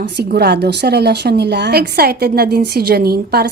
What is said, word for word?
sigurado sa relasyon nila. Excited na din si Janine para